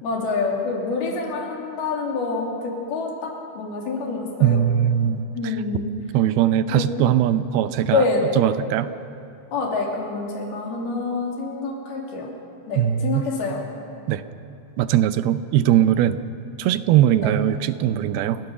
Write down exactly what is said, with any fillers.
맞아요. 그 무리생활 한다는 거 듣고 딱 뭔가 생각났어요. 음, 음, 그럼 이번에 다시 또 한 번 더 제가 여쭤봐도 네네. 될까요? 어, 네. 그러면 제가 하나 생각할게요. 네, 음, 생각했어요. 네. 마찬가지로 이 동물은 초식 동물인가요? 네. 육식 동물인가요?